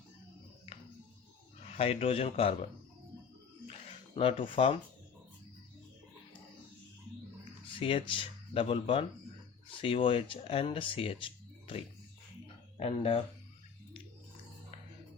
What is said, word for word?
hydrogen carbon. Now to form C H double bond C O H and C H three, and uh,